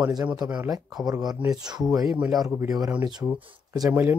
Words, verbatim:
भने चाहिँ म तपाईहरुलाई खबर गर्ने छु है मैले अर्को भिडियो गराउने छु यो चाहिँ मैले